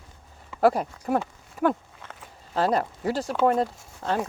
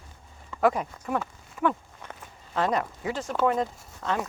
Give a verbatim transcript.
Okay, come on, come on. I know, you're disappointed. I'm